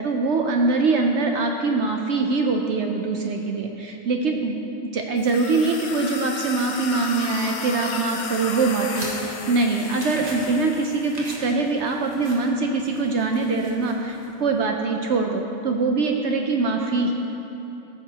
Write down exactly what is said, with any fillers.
तो वो अंदर ही अंदर आपकी माफ़ी ही होती है वो दूसरे के लिए। लेकिन ज ज़रूरी नहीं है कि कोई जब आपसे माफ़ी माँगने आए, फिर आप माफ़ करो, वो मत। नहीं, अगर बिना किसी के कुछ कहे भी आप अपने मन से किसी को जाने दे रहे हो ना, कोई बात नहीं, छोड़ दो, तो वो भी एक तरह की माफ़ी